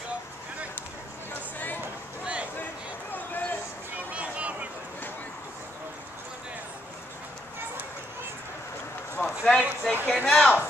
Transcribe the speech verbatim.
Come on, say, say K now.